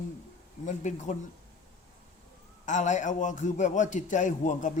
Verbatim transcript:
มันเป็นคนอะไรอาวรณ์คือแบบว่าจิตใจห่วงกับ